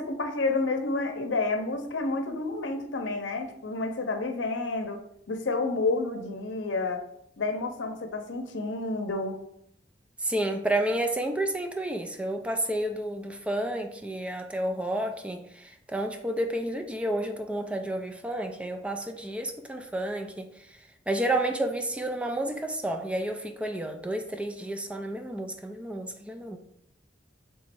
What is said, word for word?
compartilha da mesma ideia. A música é muito do momento também, né? Tipo, do momento que você tá vivendo, do seu humor no dia, da emoção que você tá sentindo. Sim, pra mim é cem por cento isso. Eu passeio do, do funk até o rock. Então, tipo, depende do dia. Hoje eu tô com vontade de ouvir funk, aí eu passo o dia escutando funk. Mas geralmente eu vicio numa música só. E aí eu fico ali, ó, dois, três dias só na mesma música, mesma música, mesma música.